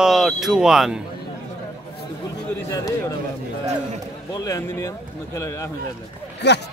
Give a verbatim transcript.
two one.